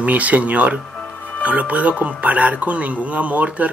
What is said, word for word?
Mi Señor, no lo puedo comparar con ningún amor terrenal.